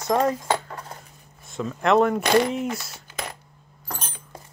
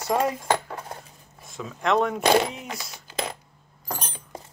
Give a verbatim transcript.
so. Some Allen keys.